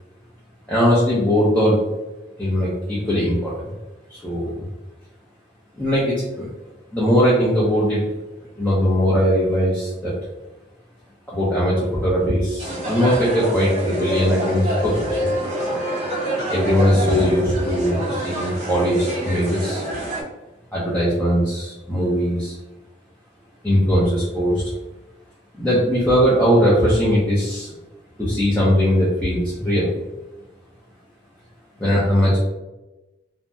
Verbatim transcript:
And honestly, both are you know, like equally important. So you know, like it's the more I think about it, you know, the more I realize that about amateur photography is almost like a quiet rebellion against perfection. Everyone is so used to seeing polished images, advertisements, movies, influencers post, that we forget how refreshing it is to see something that feels real. When an amateur